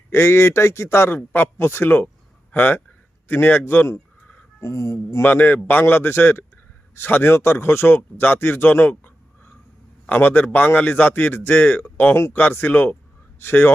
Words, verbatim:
এই এটাই কি তার প্রাপ্য ছিল? হ্যাঁ, তিনি একজন মানে বাংলাদেশের স্বাধীনতার ঘোষক, জাতির জনক, আমাদের বাঙালি জাতির যে অহংকার ছিল সেই